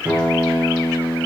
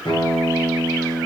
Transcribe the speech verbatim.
(no speech)